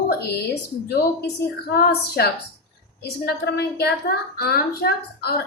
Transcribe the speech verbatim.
इस्म जो किसी खास शख्स, इसम नकरा में क्या था, आम शख्स और